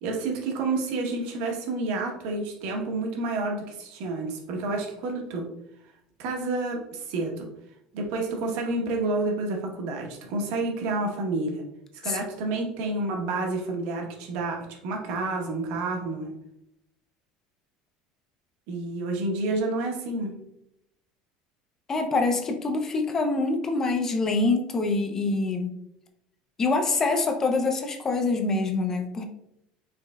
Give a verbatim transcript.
Eu sinto que como se a gente tivesse um hiato aí de tempo muito maior do que se tinha antes, porque eu acho que quando tu casa cedo, depois tu consegue um emprego logo depois da faculdade, tu consegue criar uma família, se calhar tu também tem uma base familiar que te dá, tipo, uma casa, um carro, né? E hoje em dia já não é assim, né? É, parece que tudo fica muito mais lento e, e, e o acesso a todas essas coisas mesmo, né?